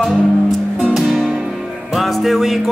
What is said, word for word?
Basta eu encontrar